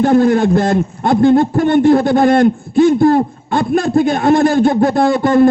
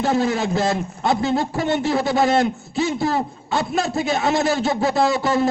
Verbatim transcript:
মনে রাখবেন, আপনি মুখ্যমন্ত্রী হতে পারেন, কিন্তু আপনার থেকে আমাদের যোগ্যতাও কম।